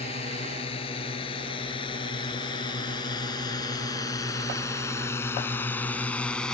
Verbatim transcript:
(no speech)